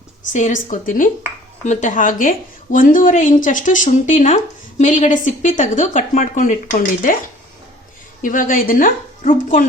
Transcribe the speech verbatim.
ಸೇರಿಸ್ಕೊತೀನಿ. ಮತ್ತು ಹಾಗೆ ಒಂದೂವರೆ ಇಂಚಷ್ಟು ಶುಂಠಿನ ಮೇಲ್ಗಡೆ ಸಿಪ್ಪಿ ತೆಗೆದು ಕಟ್ ಮಾಡ್ಕೊಂಡು ಇಟ್ಕೊಂಡಿದ್ದೆ. ಇವಾಗ ಇದನ್ನು ರುಬ್ಕೊಂಡು